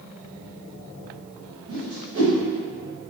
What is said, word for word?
(no speech)